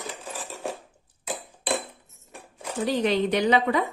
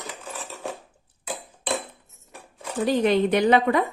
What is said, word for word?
ನೋಡಿ ಈಗ ಇದೆಲ್ಲ ಕೂಡ